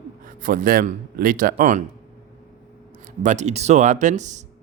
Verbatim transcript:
for them later on. But it so happens